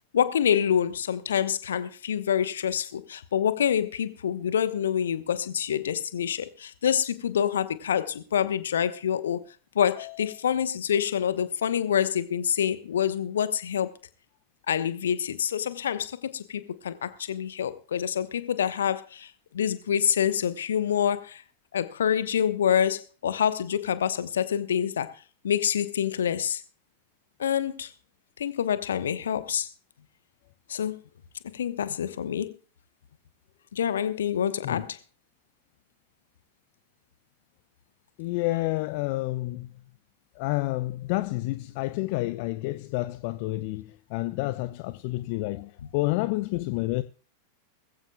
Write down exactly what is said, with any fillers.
Working alone sometimes can feel very stressful, but working with people, you don't even know when you've gotten to your destination. Those people don't have a car to probably drive you, or but the funny situation or the funny words they've been saying was what helped alleviate it. So sometimes talking to people can actually help because there's some people that have this great sense of humor, encouraging words, or how to joke about some certain things that makes you think less. And think over time it helps. So I think that's it for me. Do you have anything you want to add? Yeah, um, um, that is it. I think I, I get that part already, and that's actu- absolutely right. But that brings me to my next